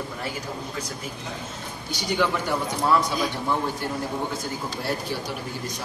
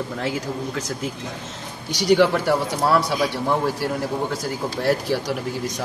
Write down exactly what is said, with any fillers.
बनाई गई थे अबू बकर सिद्दीक थे। इसी जगह पर तमाम सहाबा जमा हुए थे, उन्होंने अबू बकर सिद्दीक को बैत किया था, नबी की